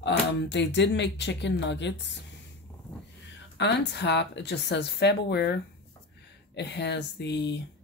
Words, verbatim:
Um, they did make chicken nuggets. On top, it just says February. It has the